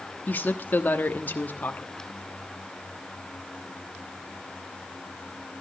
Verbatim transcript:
He slipped the letter into his pocket.